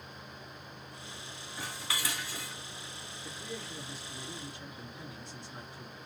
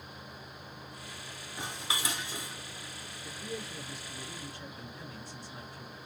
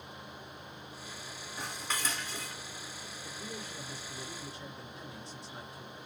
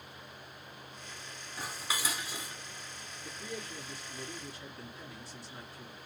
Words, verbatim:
creation of this committee, which had been coming since nineteen